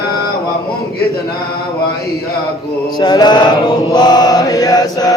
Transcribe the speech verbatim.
ومنقذنا وإياكم. سلام الله يا سلام.